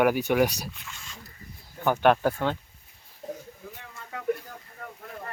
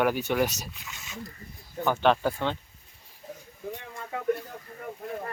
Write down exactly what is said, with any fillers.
রাতে চলে এসছে সাতটা আটটার সময়।